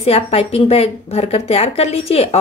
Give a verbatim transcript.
से आप piping bag भरकर तैयार कर लीजिए।